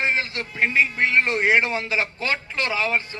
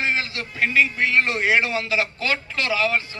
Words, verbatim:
pending బిల్లులు ఏడు వందల కోట్లు రావాల్సి